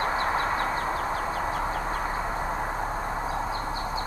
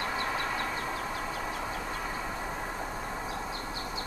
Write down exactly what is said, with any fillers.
(no speech)